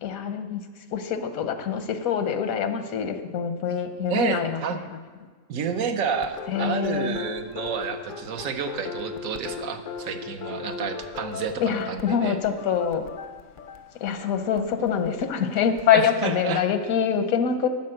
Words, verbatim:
いやー、でも、お仕事が楽しそうで羨ましいです。本当に夢がありね、ます。た夢があえるのはやっぱ自動車業界どう、どうですか最近は。なんか関税とー、いかのや、関係で。もうちょっと、いや、そうそう、そこなんですよね。いっぱいやっぱね、打撃受けまくっ